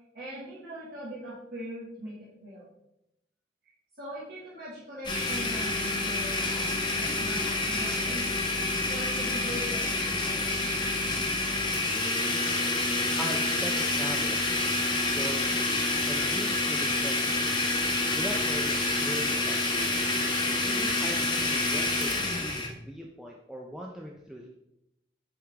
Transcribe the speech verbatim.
and maybe a little bit of fear to make it real. So if you could magically explain the Art that is traveling, growth, and dreams to be present. Without words, words about it. Maybe finding a breathtaking viewpoint or wandering through